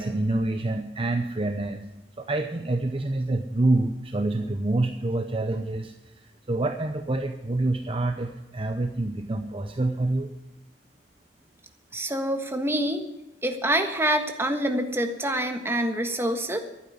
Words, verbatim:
and innovation and fairness. So I think education is the root solution to most global challenges. So what kind of project would you start if everything become possible for you? So, for me, if I had unlimited time and resources,